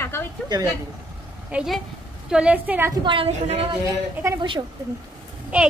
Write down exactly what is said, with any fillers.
তাকাও একটু। এই যে চলে এসেছে রাখি পরাবে সোনা বাবাকে। এখানে বসো তুমি। এই